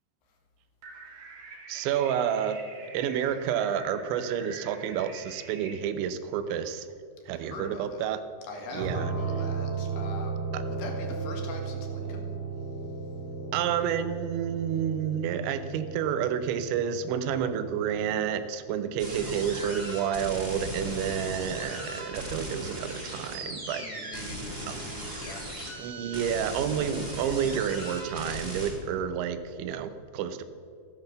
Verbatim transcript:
So, uh, in America, our president is talking about suspending habeas corpus. Have you heard about that? I have heard Yeah. about that. Uh, would that be the first time since Lincoln? Um, and I think there are other cases. One time under Grant, when the K K K was running wild, and then I feel like there was another time, but Maybe. Yeah. yeah, only only during wartime. They would, or like you know, close to